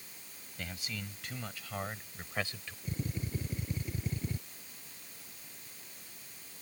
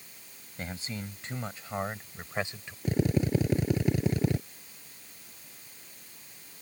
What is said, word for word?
They have seen too much hard, repressive torture.